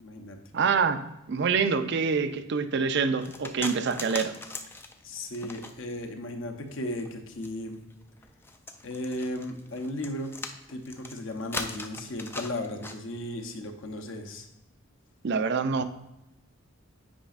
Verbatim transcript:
imagínate. Ah, muy lindo. ¿Qué, qué estuviste leyendo o qué empezaste a leer? Sí, eh, imagínate que, que aquí eh, hay un libro típico que se llama Medellín en cien palabras, no sé si, si lo conoces. La verdad no.